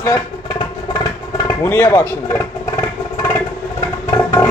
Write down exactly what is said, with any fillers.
Muniye bak şimdi.